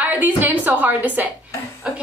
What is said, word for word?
Why are these names so hard to say? Okay.